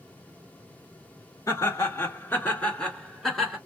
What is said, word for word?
(no speech)